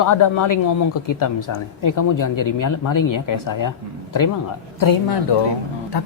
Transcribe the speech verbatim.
Kalau ada maling ngomong ke kita misalnya, eh kamu jangan jadi maling ya kayak saya, terima nggak? Terima dong. Terima. Tapi